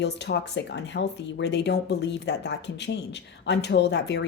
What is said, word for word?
feels toxic, unhealthy, where they don't believe that that can change until that very